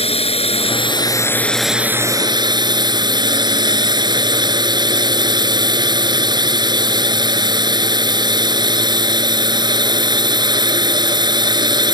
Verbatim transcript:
(no speech)